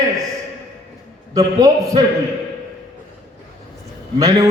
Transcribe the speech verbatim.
The pope से हुई। मैंने